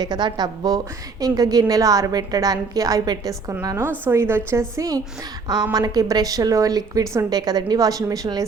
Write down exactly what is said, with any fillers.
కదా టబ్బు, ఇంకా గిన్నెలు ఆరబెట్టడానికి అవి పెట్టేసుకున్నాను. సో ఇది వచ్చేసి మనకి బ్రష్లు లిక్విడ్స్ ఉంటాయి కదండి వాషింగ్ మిషన్లో